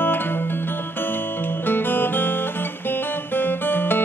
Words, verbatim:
(no speech)